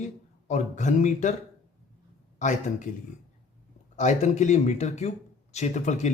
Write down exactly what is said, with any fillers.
और घन मीटर आयतन के लिए, आयतन के लिए मीटर क्यूब, क्षेत्रफल के लिए